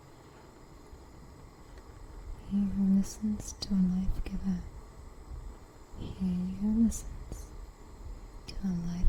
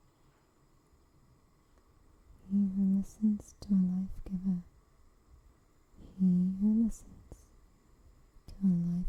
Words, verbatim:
He who listens to a life giver, he who listens to a life